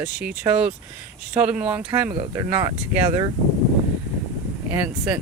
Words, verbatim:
She chose, she told him a long time ago, they're not together. And since